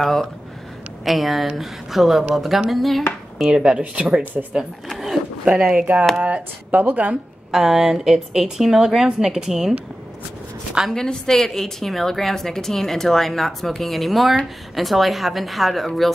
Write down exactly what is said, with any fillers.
out and put a little bubble gum in there. Need a better storage system. But I got bubble gum, and it's eighteen milligrams nicotine. I'm gonna stay at eighteen milligrams nicotine until I'm not smoking anymore, until I haven't had a real